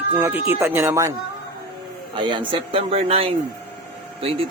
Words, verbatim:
Kung nakikita niyo naman, ayan, September nine, twenty